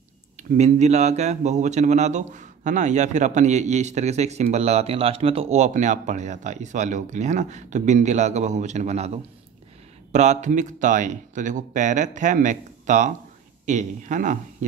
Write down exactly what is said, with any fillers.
बिंदी लगा के बहुवचन बना दो, है ना, या फिर अपन ये ये इस तरीके से एक सिंबल लगाते हैं लास्ट में, तो ओ अपने आप पढ़ जाता है इस वाले ओ के लिए, है ना। तो बिंदी लगा के बहुवचन बना दो। प्राथमिकताएं, तो देखो पैरेथेमेक्ता ए, है ना।